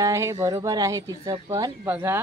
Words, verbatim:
आहे, बरोबर आहे तिचं पण बघा.